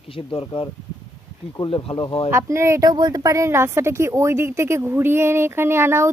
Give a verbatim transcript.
কিসের দরকার, কি করলে ভালো হয়। আপনারা এটাও বলতে পারেন রাস্তাটা কি ওই দিক থেকে ঘুরিয়ে এনে এখানে আনা